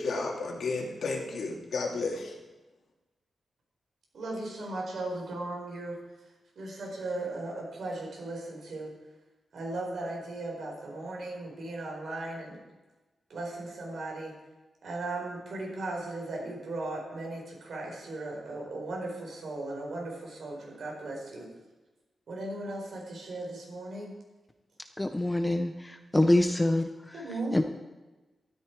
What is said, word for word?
job. Again, thank you. God bless you. Love you so much, Elder Durham. You're, you're such a, a pleasure to listen to. I love that idea about the morning, being online and blessing somebody. And I'm pretty positive that you brought many to Christ. You're a, a, a wonderful soul and a wonderful soldier. God bless you. Would anyone else like to share this morning? Good morning, Elisa. Good morning. And